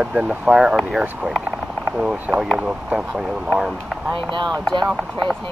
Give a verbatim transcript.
than the fire or the earthquake. Oh, shall give a potential alarm. I know. General Petraeus